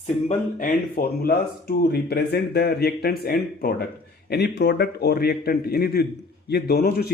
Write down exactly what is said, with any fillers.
symbol and formulas to represent the reactants and product. यानी product और reactant यानी ये दोनों जो